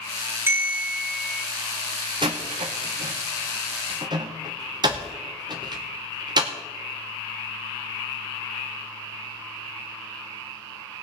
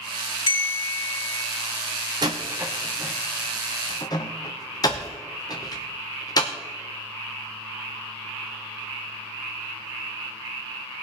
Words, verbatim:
(no speech)